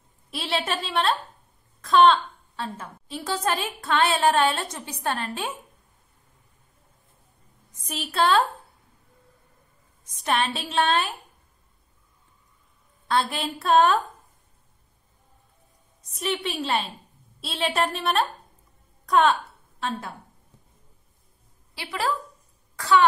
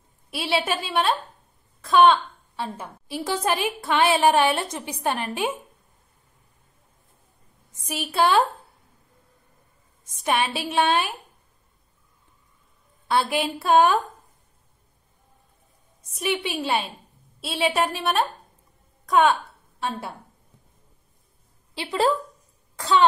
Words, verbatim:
ఈ లెటర్ ని మనం ఖ అంటాం. ఇంకోసారి ఖ ఎలా రాయాలో చూపిస్తానండి. సీకా, స్టాండింగ్ లైన్, అగైన్ ఖ, స్లీపింగ్ లైన్. ఈ లెటర్ ని మనం ఖ అంటాం. ఇప్పుడు ఖ